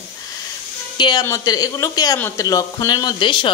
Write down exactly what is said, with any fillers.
কেয়ামতের এগুলো কেয়ামতের লক্ষণের মধ্যে